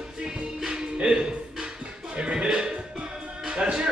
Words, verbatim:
Hit it. Avery, hit it. That's yours.